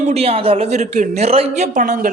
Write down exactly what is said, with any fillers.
முடியாத அளவிற்கு நிறைய பணங்கள்